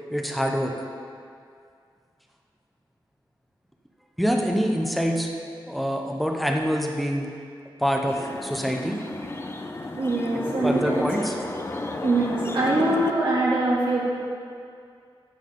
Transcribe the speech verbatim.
It's hard work. You have any insights uh, about animals being part of society? Yes, Further and points? yes, I want to add a few